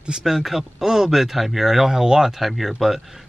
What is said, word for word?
to spend a couple, a little bit of time here. I don't have a lot of time here, but